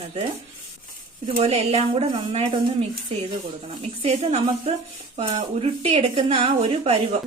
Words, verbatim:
അത് ഇതുപോലെ എല്ലാം കൂടെ നന്നായിട്ടൊന്ന് മിക്സ് ചെയ്ത് കൊടുക്കണം. മിക്സ് ചെയ്ത് നമുക്ക് ഉരുട്ടിയെടുക്കുന്ന ആ ഒരു പരുവം